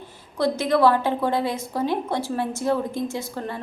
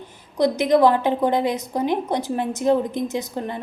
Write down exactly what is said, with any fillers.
కొద్దిగా వాటర్ కూడా వేసుకొని కొంచెం మంచిగా ఉడికించేసుకున్నాను.